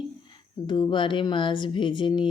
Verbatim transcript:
দুবারে মাছ ভেজে নিয়ে